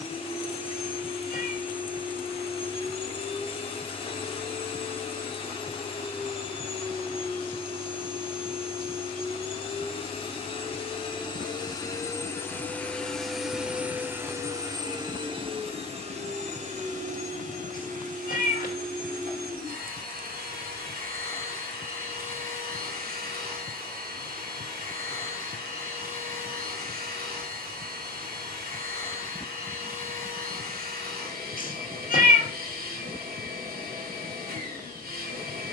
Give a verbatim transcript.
(no speech)